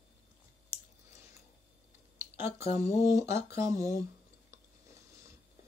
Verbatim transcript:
Akamu, akamu.